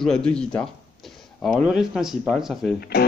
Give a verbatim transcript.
joue à deux guitares. Alors le riff principal, ça fait...